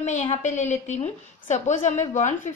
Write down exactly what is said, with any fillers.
मैं यहाँ पे ले लेती हूँ। सपोज हमें वन